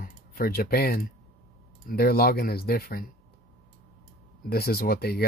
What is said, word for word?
For Japan, their login is different. This is what they got.